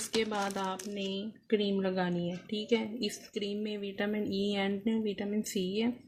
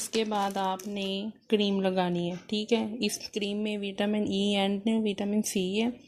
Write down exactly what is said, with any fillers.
इसके बाद आपने क्रीम लगानी है, ठीक है। इस क्रीम में vitamin E and vitamin C है,